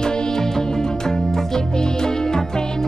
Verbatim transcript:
Skippy, Skippy, up and